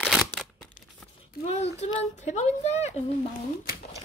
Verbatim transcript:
이거 쓰면 대박인데? 여러분 마음